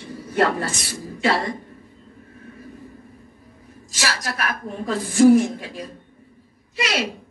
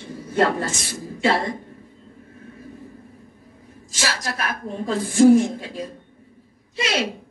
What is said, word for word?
Yang lah sudah. Syak cakap aku, kau zoom in kat dia. Hey,